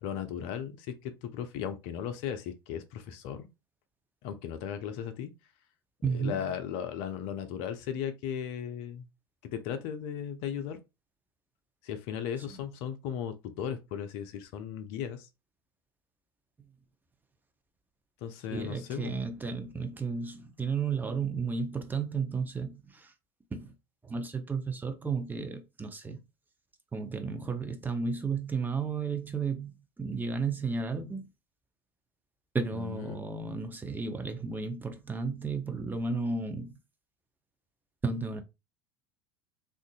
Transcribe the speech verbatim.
lo natural, si es que tu profe, y aunque no lo sea, si es que es profesor, aunque no te haga clases a ti, eh, Ujú. la- lo, la- lo natural sería que, que te trates de, de ayudar. Si al final esos son, son como tutores, por así decir, son guías. Entonces, Y no es sé, po. que, te- es que tienen un labor muy importante, entonces, al ser profesor, como que, no sé, como que a lo mejor está muy subestimado el hecho de llegar a enseñar algo, Mm, pero no sé, igual es muy importante, por lo menos donde una